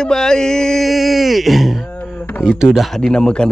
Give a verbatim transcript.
Baik. Itu dah dinamakan